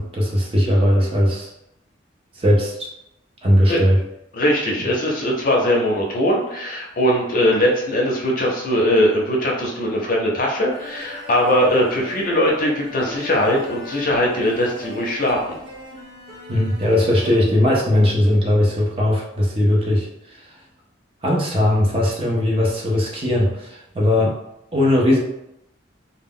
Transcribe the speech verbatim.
Das ist sicherer ist als selbst angestellt. Richtig, es ist zwar sehr monoton und äh, letzten Endes wirtschaftest du, äh, wirtschaftest du in eine fremde Tasche, aber äh, für viele Leute gibt das Sicherheit und Sicherheit, die lässt sie ruhig schlafen. Ja, das verstehe ich. Die meisten Menschen sind, glaube ich, so drauf, dass sie wirklich Angst haben, fast irgendwie was zu riskieren. Aber ohne Risiko